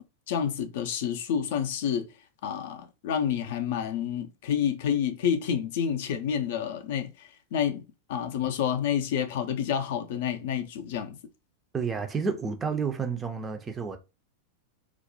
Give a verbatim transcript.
这样子的时数算是啊、呃，让你还蛮可以可以可以挺进前面的那那啊、呃、怎么说那一些跑得比较好的那那一组这样子。对呀，其实五到六分钟呢，其实我